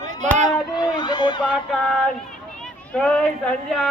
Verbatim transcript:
มาที่สมุทรปราการเคยสัญญา